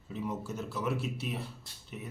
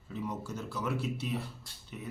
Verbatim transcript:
ਜਿਹੜੀ ਮੌਕੇ ਤੇ ਰਿਕਵਰ ਕੀਤੀ ਆ ਤੇ